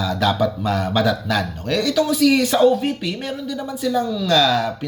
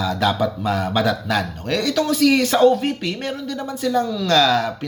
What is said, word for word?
uh, dapat madatnan. Okay? Itong si sa O V P, meron din naman silang uh,